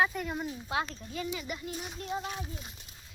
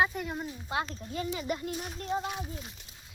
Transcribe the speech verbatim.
પાછી મને પાછી ઘડિયાળ ને દસ ની નોટ લેવા આવી